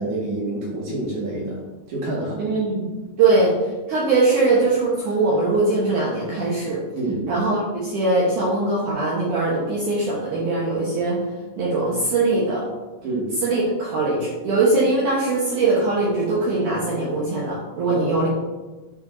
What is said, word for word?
那个移民途径之类的，就看了很多。嗯，对，特别是就是从我们入境这两年开始，嗯。然后有一些像温哥华那边儿的 B.C 省的那边儿有一些那种私立的嗯。私立的 college，有一些因为当时私立的 college 都可以拿三年工签的，如果你有